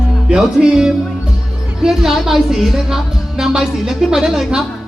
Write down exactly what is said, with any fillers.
เดี๋ยวทีมเคลื่อนย้ายใบสีนะครับนำใบสีเล็กขึ้นไปได้เลยครับ